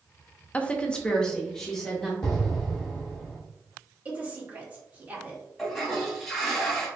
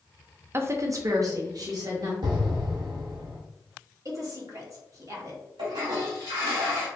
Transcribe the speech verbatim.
Of the conspiracy, she said nothing. It's a secret, he added.